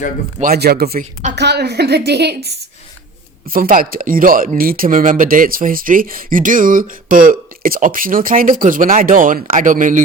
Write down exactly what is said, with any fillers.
Geography. Why geography? I can't remember dates. Fun fact, you don't need to remember dates for history. You do, but it's optional kind of, because when I don't, I don't lose